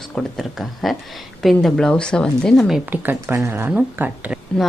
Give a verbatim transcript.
கொடுத்துருக்காங்க. இப்போ இந்த ப்ளவுஸை வந்து நம்ம எப்படி கட் பண்ணலாம்னு காட்டுறேன்.